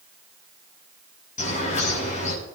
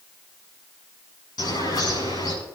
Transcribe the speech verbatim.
(no speech)